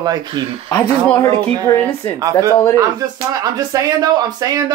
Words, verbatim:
like he. I just I want her know, to keep man. her innocence. That's feel, all it is. I'm just, I'm just saying though. I'm saying though.